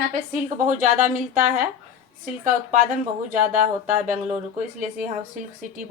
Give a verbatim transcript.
यहाँ पे सिल्क बहुत ज़्यादा मिलता है, सिल्क का उत्पादन बहुत ज़्यादा होता है बेंगलुरु को, इसलिए से यहाँ सिल्क सिटी